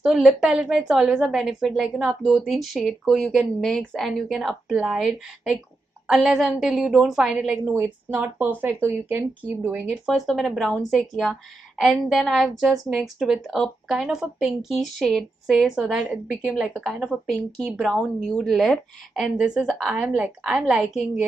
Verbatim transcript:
So lip palette में it's always a benefit, like you know आप दो तीन shade को you can mix and you can apply it, like unless until you don't find it like no it's not perfect, so you can keep doing it. First तो मैंने brown से किया and then I've just mixed with a kind of a pinky shade say, so that it became like a kind of a pinky brown nude lip, and this is I'm like I'm liking it.